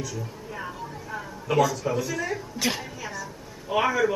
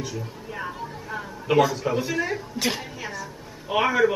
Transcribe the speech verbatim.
Yeah. Um, the Marcus Cousins. What's your name? Hannah. Oh, I heard about